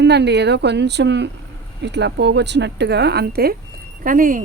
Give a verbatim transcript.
ఉందండి, ఏదో కొంచెం ఇట్లా పోగొచ్చినట్టుగా అంతే. కానీ